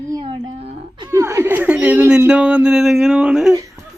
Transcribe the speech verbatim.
നിന്റെ മുഖം എങ്ങനെ പോണ്?